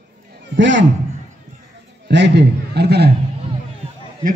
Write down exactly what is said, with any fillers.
right அடுத்த